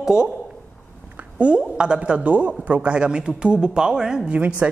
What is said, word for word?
o adaptador para o carregamento Turbo Power, né, de vinte e sete